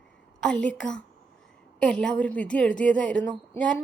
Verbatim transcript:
അല്ലിക്ക, എല്ലാവരും വിധി എഴുതിയതായിരുന്നു. ഞാൻ